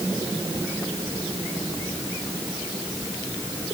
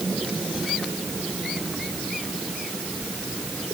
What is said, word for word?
(no speech)